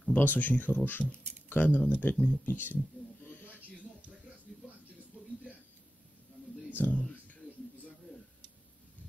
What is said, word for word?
Бас очень хороший. Камера на пять мегапикселей. Так.